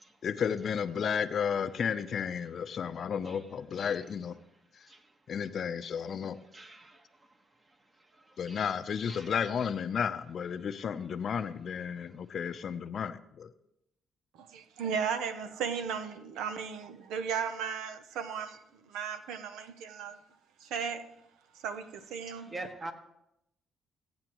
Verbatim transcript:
It could have been a black uh, candy cane or something. I don't know. A black, you know, anything. So I don't know. But nah, if it's just a black ornament, nah. But if it's something demonic, then okay, it's something demonic. But Yeah, I haven't seen them. I mean, do y'all mind, someone mind putting a link in the chat so we can see them? Yep. I,